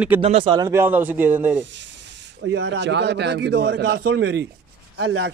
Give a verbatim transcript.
ਕਿਦਾਂ ਦਾ ਸਾਲਣ ਪਿਆ ਹੁੰਦਾ ਤੁਸੀਂ ਦੇ ਦਿੰਦੇ ਜੇ ਯਾਰ ਅੱਜ ਕੱਲ ਪਤਾ ਕੀ ਦੌਰ ਗੱਲ ਸੁਣ ਮੇਰੀ